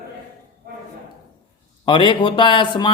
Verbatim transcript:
और एक होता है असमान